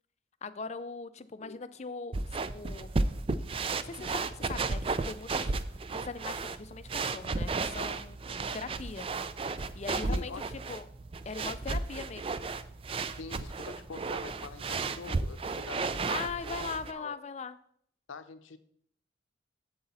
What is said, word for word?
Agora, o tipo, imagina que o... o não sei se você sabe, né? Que tem muitos, muitos animais, principalmente cachorros, né? Que são de terapia. E aí, realmente, tipo, é animal de terapia mesmo. Sim, eu te contar, Ai, vai lá, vai lá, vai lá. Tá, gente...